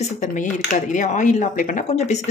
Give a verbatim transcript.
பிசுபிசுத்தன்மையே இருக்காது. இதே ஆயிலில் அப்ளை பண்ணால் கொஞ்சம் பிசு